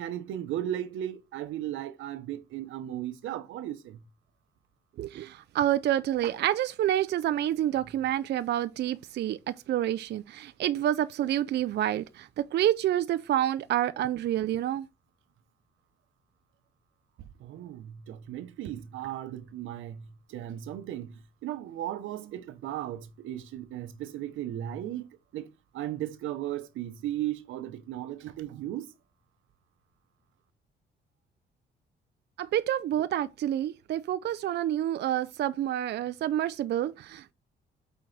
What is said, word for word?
Anything good lately? I feel like I've been in a movie slump. What do you say? Oh, totally. I just finished this amazing documentary about deep sea exploration. It was absolutely wild. The creatures they found are unreal, you know. Oh, documentaries are the, my jam. Something. You know what was it about? Speci- uh, specifically, like like undiscovered species or the technology they use? A bit of both, actually. They focused on a new uh, submer- uh, submersible